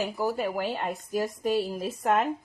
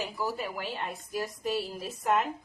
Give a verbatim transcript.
can go that way. I still stay in this side.